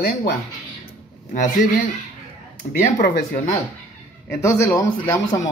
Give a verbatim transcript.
lengua, así bien, bien profesional. Entonces lo vamos, le vamos a mover.